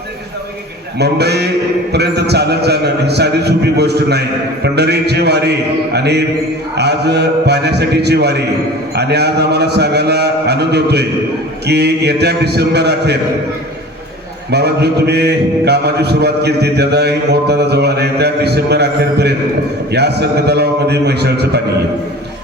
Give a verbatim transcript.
मुंबई पर्यंत चालत जाणं ही साधी सोपी गोष्ट नाही. पंढरीची वारी आणि आज पाण्यासाठीची वारी आणि आज आम्हाला सांगायला आनंद होतोय की येत्या डिसेंबर अखेर मला जो तुम्ही कामाची सुरुवात केली त्याचाही मुहूर्ताला जवळ आहे. त्या डिसेंबर अखेरपर्यंत या संत तलावामध्ये म्हैसाळचं पाणी येईल.